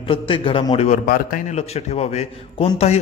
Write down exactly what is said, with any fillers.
प्रत्येक घडामोडीवर बारकाईने लक्ष ठेवावे, कोणताही